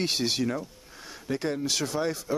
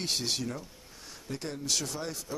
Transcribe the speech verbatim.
species, you know. They can survive